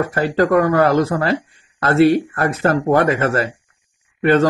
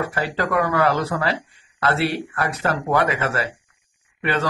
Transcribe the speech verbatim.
স্থায়িত্বকৰণৰ আলোচনাই আজি আগস্থান পোৱা দেখা যায়। প্ৰিয়জন